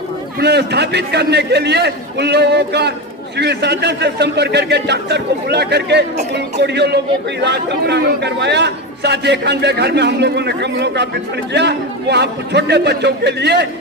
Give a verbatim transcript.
पुनर्स्थापित करने के लिए उन लोगों का सिविल सर्जन से संपर्क करके डॉक्टर को बुला करके उन कोढ़ियों लोगों को इलाज का प्रारंभ करवाया। साथ ही खानवे घर में हम लोगों ने कमलों का वितरण किया। वहाँ छोटे बच्चों के लिए